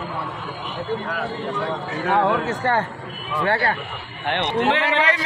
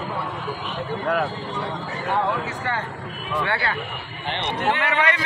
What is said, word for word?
और किसका है क्या उमेर भाई?